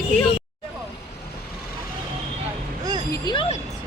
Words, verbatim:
video হচ্ছে